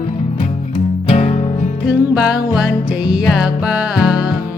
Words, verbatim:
ถึงบางวันจะยากบ้าง